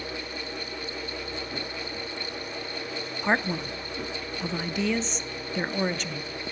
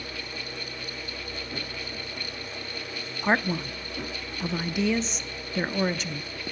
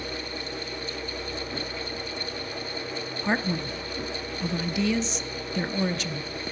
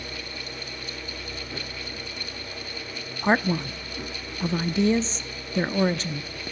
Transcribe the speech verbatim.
Part one of Ideas, Their Origin.